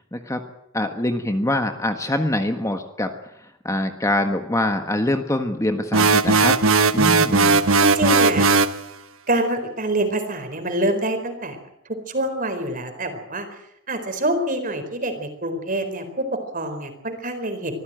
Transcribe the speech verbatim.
นะครับอ่าเล็งเห็นว่าอ่าชั้นไหนเหมาะกับอ่าการแบบว่าอ่าเริ่มต้นเรียนภาษาอังกฤษนะครับอืมจริงๆอะการพการเรียนภาษาเนี่ยมันเริ่มได้ตั้งแต่ทุกช่วงวัยอยู่แล้วแต่แบบว่าอาจจะโชคดีหน่อยที่เด็กในกรุงเทพเนี่ยผู้ปกครองเนี่ยค่อนข้างเล็งเห็น